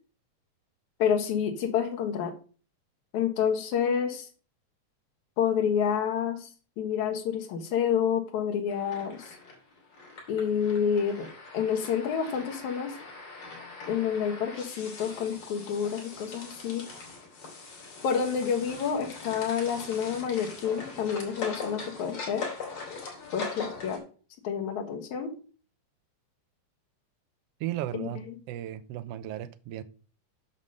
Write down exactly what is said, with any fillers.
pero sí, sí puedes encontrar. Entonces, podrías ir al Sur y Salcedo, podrías ir, en el centro hay bastantes zonas en donde hay parquecitos con esculturas y cosas así. Por donde yo vivo está la zona de Mallorquín, también es una zona que puedes ver, puedes turistear si te llama la atención. Sí, la verdad, Y eh, los manglares también.